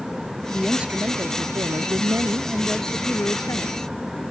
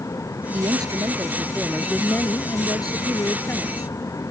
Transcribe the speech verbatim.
The instrumental performers with many and versatile signs.